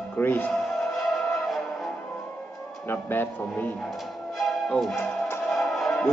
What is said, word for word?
Greece. Not bad for me. Oh.